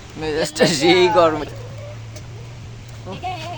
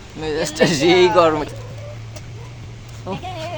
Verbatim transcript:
মেজাজটা সেই গরম।